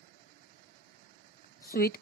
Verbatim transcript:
sweet